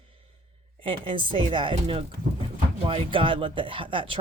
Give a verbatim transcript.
and, and say that, and you know, why God let that that